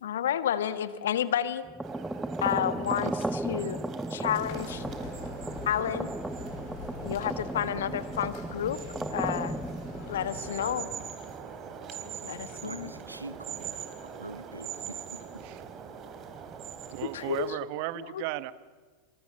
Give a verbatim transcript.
All right, well, then if anybody uh, wants to challenge Alan, you'll have to find another funk group. Uh, let us know. Let us know. Whoever, whoever you got.